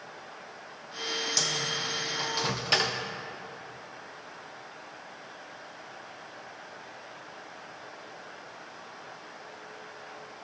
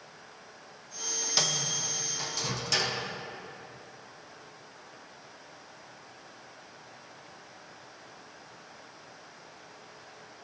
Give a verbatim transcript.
(no speech)